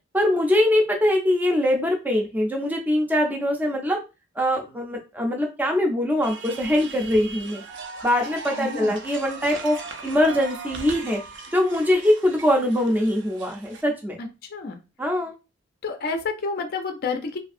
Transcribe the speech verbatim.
पर मुझे ही नहीं पता है कि ये लेबर पेन है जो मुझे तीन चार दिनों से मतलब अ, मत अ, मतलब क्या मैं बोलूँ आपको सहन कर रही हूँ मैं। बाद में पता चला कि ये वन टाइप ऑफ इमरजेंसी ही है, जो मुझे ही खुद को अनुभव नहीं हुआ है, सच में। अच्छा, हाँ। तो ऐसा क्यों मतलब वो दर्द की